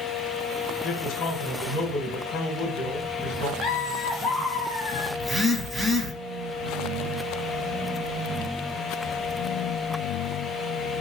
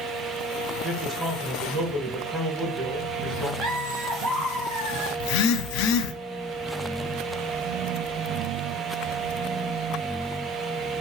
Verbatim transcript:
Nick was confident that nobody but Colonel Woodville is gone.